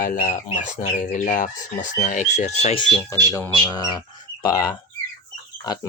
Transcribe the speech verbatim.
ala, mas nare-relax, mas na-exercise yung kanilang mga paa at